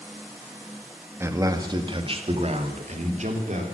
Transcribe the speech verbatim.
At last it touched the ground, and he jumped out